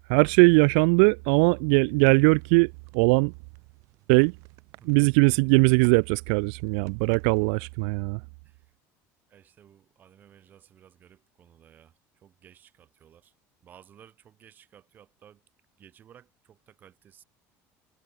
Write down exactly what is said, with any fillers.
Her şey yaşandı ama gel, gel gör ki olan şey biz iki bin yirmi sekizde yapacağız kardeşim ya. Bırak Allah aşkına ya. Ya işte bu anime mecrası biraz garip bu konuda ya. Çok geç çıkartıyorlar. Bazıları çok geç çıkartıyor, hatta geçi bırak çok da kalitesiz.